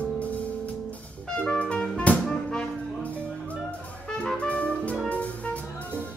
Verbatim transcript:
(no speech)